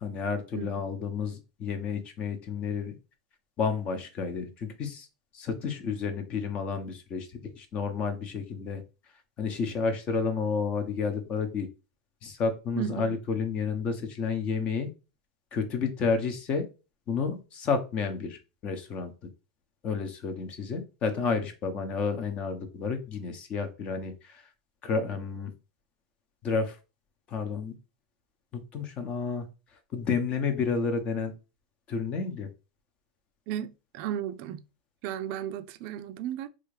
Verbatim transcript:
Hani her türlü aldığımız yeme içme eğitimleri bambaşkaydı. Çünkü biz satış üzerine prim alan bir süreçteydik. Hiç normal bir şekilde hani şişe açtıralım o hadi geldi para değil. Biz Hı sattığımız hı. alkolün yanında seçilen yemeği kötü bir tercihse bunu satmayan bir restorandı. Öyle söyleyeyim size. Zaten Irish Pub hani a- aynı ağırlık olarak yine siyah bir hani kra- em, draft pardon unuttum şu an. Aa, bu demleme biralara denen tür neydi? E, anladım. Şu an ben de hatırlayamadım da.